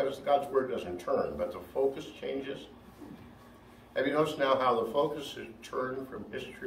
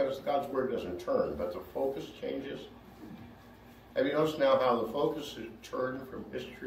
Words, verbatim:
God's word doesn't turn, but the focus changes. Have you noticed now how the focus has turned from history